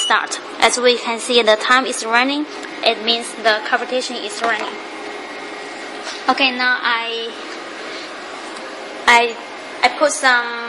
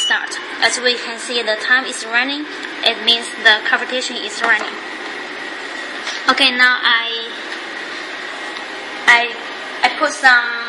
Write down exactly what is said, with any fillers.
start. As we can see, the time is running. It means the computation is running. Okay, now I I I put some